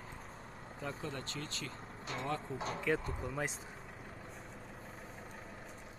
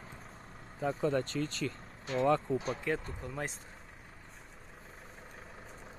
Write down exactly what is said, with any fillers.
Tako da će ići ovako u paketu kod majstora.